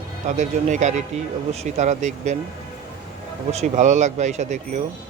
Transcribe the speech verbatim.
তাদের জন্য এই গাড়িটি অবশ্যই তারা দেখবেন, অবশ্যই ভালো লাগবে আইসা দেখলেও।